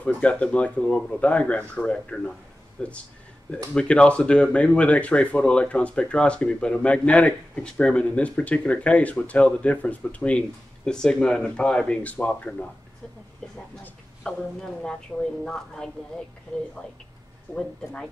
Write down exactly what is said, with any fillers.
if we've got the molecular orbital diagram correct or not. That's, we could also do it maybe with X-ray photoelectron spectroscopy, but a magnetic experiment in this particular case would tell the difference between the sigma and the pi being swapped or not. So is that like aluminum naturally not magnetic? Could it like, would the nitrogen